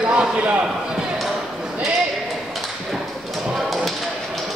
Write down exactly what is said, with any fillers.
Attila.